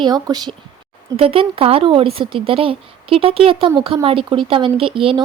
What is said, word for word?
ಅಯ್ಯೋ ಖುಷಿ. ಗಗನ್ ಕಾರು ಓಡಿಸುತ್ತಿದ್ದರೆ ಕಿಟಕಿಯತ್ತ ಮುಖ ಮಾಡಿ ಕುಳಿತವನಿಗೆ ಏನೋ